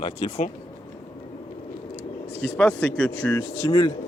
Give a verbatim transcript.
à qui le font. Ce qui se passe, c'est que tu stimules